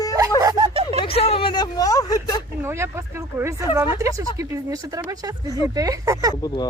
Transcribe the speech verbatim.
Якщо ви мене вмовите, ну я поспілкуюся з вами трішечки пізніше, треба час підійти. Будь ласка.